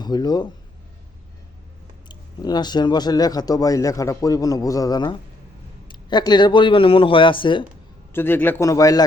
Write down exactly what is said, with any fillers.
হইল রাশিয়ান ভাষায় লেখা তো ভাই লেখাটা পরিপূর্ণ বোঝা যায় না। এক লিটার পরিমাণে মনে হয় আছে, যদি এগুলা কোনো ভাই লাগে